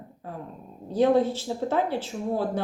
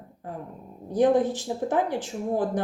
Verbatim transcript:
Є логічне питання, чому одна